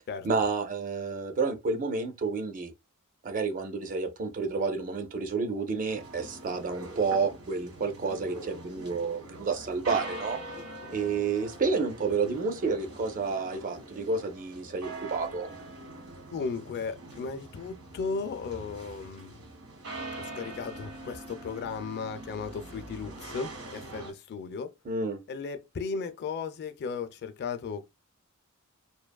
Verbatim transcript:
Certo. Ma, ehm, però in quel momento, quindi magari quando ti sei appunto ritrovato in un momento di solitudine, è stata un po' quel qualcosa che ti è venuto venuto a salvare, no, ehm, spiegami un po' però di musica che cosa hai fatto, di cosa ti sei occupato? Dunque, prima di tutto, uhm, ho scaricato questo programma chiamato Fruity Loops, F L Studio, Mh. e le prime cose che ho cercato